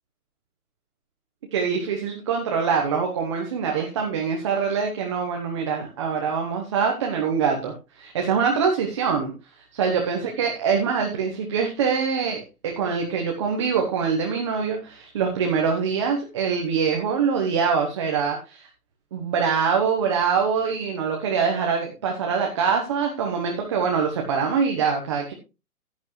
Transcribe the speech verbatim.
Qué difícil controlarlos o cómo enseñarles también esa regla de que no, bueno, mira, ahora vamos a tener un gato. Esa es una transición. O sea, yo pensé que, es más, al principio este eh, con el que yo convivo, con el de mi novio, los primeros días el viejo lo odiaba, o sea, era bravo, bravo y no lo quería dejar a- pasar a la casa hasta un momento que, bueno, lo separamos y ya, cada quien.